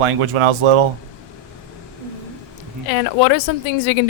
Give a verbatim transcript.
language when I was little. Mm-hmm. And what are some things we can do